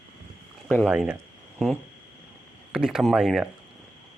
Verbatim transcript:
เป็นไรเนี่ยหึกระดิกทำไมเนี่ย